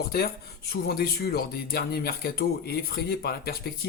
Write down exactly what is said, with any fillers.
supporters, souvent déçus lors des derniers mercatos et effrayés par la perspective